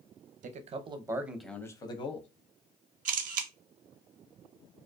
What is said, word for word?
Take a couple of bargain counters for the gold.